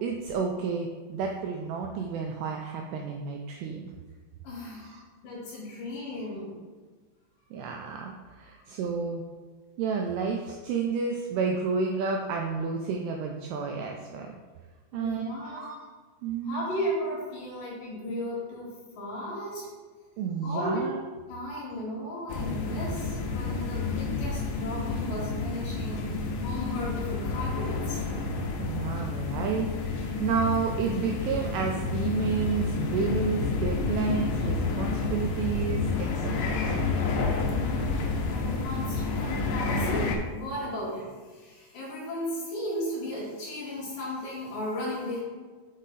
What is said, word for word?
It's okay, that will not even ha- happen in my dream. That's a dream. Yeah. So, yeah, life changes by growing up and losing our joy as well. And Yeah. Have you ever feel like we grew up too fast? All the yeah, time, you know, I miss when the biggest problem was finishing homework before cartoons. yeah, right. Now it became as emails, bills, deadlines, responsibilities, et cetera. And constant comparison? What about it? Everyone seems to be achieving something or running